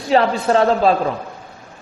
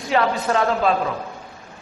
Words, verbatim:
ஆபீசரா தான் பாக்குறோம்.